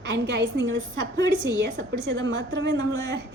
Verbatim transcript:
And guys നിങ്ങൾ support ചെയ്യുക. Support ചെയ്താൽ മാത്രമേ നമ്മൾ